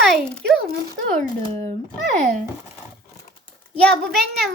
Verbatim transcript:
Ay çok mutlu oldum. He. Ya bu benimle